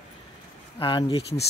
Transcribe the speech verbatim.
and you can